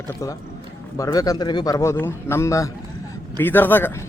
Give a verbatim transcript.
ಬರ್ಬೇಕಂತ ನೀವು ಬರ್ಬೋದು. ನಮ್ಮ ಬೀದರ್ದಾಗ